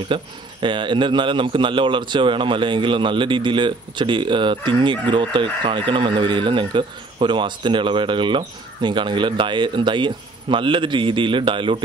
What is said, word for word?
എന്നിരുന്നാലും നമുക്ക് നല്ല വളർച്ച വേണം, അല്ലെങ്കിൽ നല്ല രീതിയിൽ ചെടി തിങ്ങി ഗ്രോത്ത് കാണിക്കണം എന്ന വരിയിൽ നിങ്ങൾക്ക് ഒരു മാസത്തിൻ്റെ ഇളവേടകളിലോ നിങ്ങൾക്കാണെങ്കിൽ ഡയ ഡൈ നല്ല രീതിയിൽ ഡയലൂട്ട്